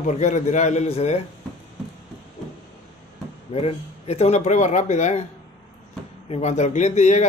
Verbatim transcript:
¿Por qué retirar el L C D? Miren, esta es una prueba rápida, ¿eh? En cuanto el cliente llega